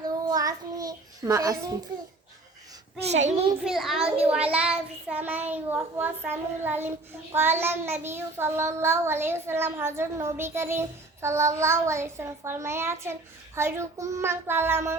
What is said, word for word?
ما اسمي شيء في الأرض ولا في السماء وهو السميع العليم. قال النبي صلى الله عليه وسلم হযরত নবী করিম সাল্লাল্লাহু আলাইহি ওয়াসাল্লাম ফরমায়াছেন খায়রুকুম মান সাল্লামা